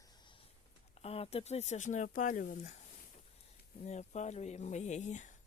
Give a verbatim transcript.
А теплиця ж не опалювана. Не опалюємо ми її.